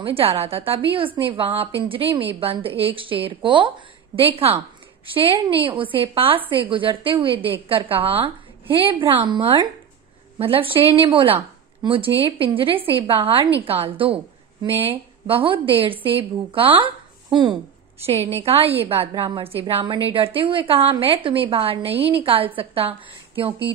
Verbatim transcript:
में जा रहा था। तभी उसने वहां पिंजरे में बंद एक शेर को देखा। शेर ने उसे पास से गुजरते हुए देखकर कहा, हे ब्राह्मण, मतलब शेर ने बोला, मुझे पिंजरे से बाहर निकाल दो, मैं बहुत देर से भूखा हूँ। शेर ने कहा ये बात ब्राह्मण से। ब्राह्मण ने डरते हुए कहा, मैं तुम्हें बाहर नहीं निकाल सकता, क्योंकि